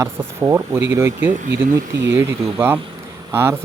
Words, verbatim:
R S S four ഒരു കിലോയ്ക്ക് ഇരുന്നൂറ്റി ഏഴ് രൂപ. ആർ